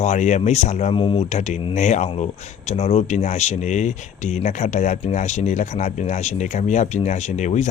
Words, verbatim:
ဘာတွေရဲ့မိစ္ဆာလွှမ်းမိုးမှုဓာတ်တွေနည်းအောင်လို့ကျွန်တော်တို့ပညာရှင်တွေဒီနက္ခတ္တယပညာရှင်တွေလက္ခဏာပညာရှင်တွေဂမယပညာရှင်တွေဝိဇ္ဇာ